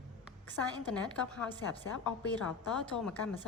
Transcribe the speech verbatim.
Sai internet có hai sạp sạp o pi router cho mà cam mà